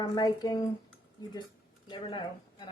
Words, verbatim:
I'm making, you just never know. And